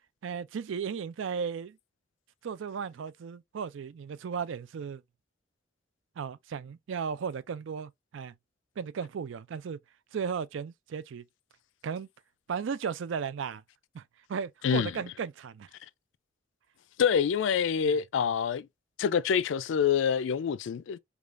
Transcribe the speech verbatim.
呃，汲汲营营在做这方面投资，或许你的出发点是哦想要获得更多，哎、呃，变得更富有，但是最后结结局可能百分之九十的人呐、啊、会过得更、嗯、更惨、啊。对，因为呃，这个追求是原物质